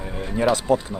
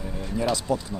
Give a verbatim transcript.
nieraz potknąć.